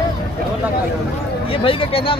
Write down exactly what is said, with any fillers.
ये भाई का क्या नाम?